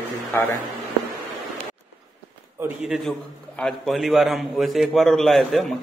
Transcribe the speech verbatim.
खा रहे हैं। और ये जो आज पहली बार हम वैसे एक बार और लाए थे